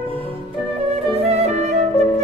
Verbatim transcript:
(no speech)